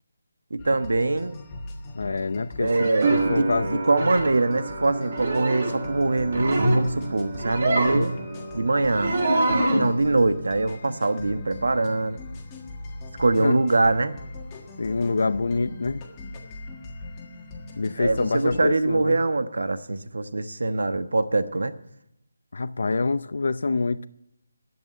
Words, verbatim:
E também, É, né? Porque se, é, se for o caso. De qual maneira, né? Se for assim, for morrer, só por morrer mesmo, vamos supor, você vai morrer de manhã, não, de noite. Aí eu vou passar o dia me preparando, escolher um lugar, né? Tem um lugar bonito, né? De é, você gostaria pessoa, de morrer né? aonde, cara? Assim, se fosse nesse cenário hipotético, né? Rapaz, é uma conversa muito